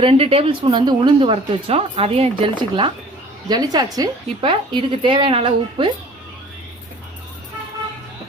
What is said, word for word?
ரெண்டு table spoon வந்து உளுந்து வறுத்து வச்சோம், அதையும் ஜலிச்சுக்கலாம். ஜலிச்சாச்சு. இப்போ இதுக்கு தேவையான அளவு உப்பு,